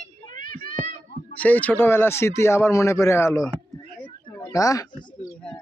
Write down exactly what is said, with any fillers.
সেই ছোটবেলার স্মৃতি আবার মনে পড়ে গেল। হ্যাঁ